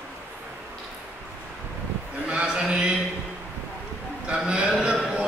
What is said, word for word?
Terima kasih. Kami